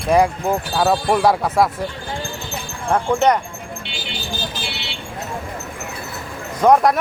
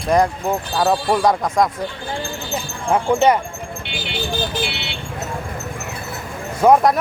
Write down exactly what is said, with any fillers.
bag book আরো ফুলদার কাছে আছে কোনটা জ্বর